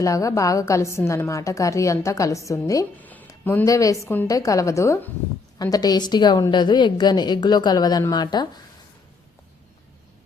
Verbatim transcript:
లాగా బాగా కలుస్తుంది అన్నమాట. కర్రీ అంతా కలుస్తుంది. ముందే వేసుకుంటే కలవదు, అంత టేస్టీగా ఉండదు. ఎగ్ అని ఎగ్లో కలవదు అనమాట.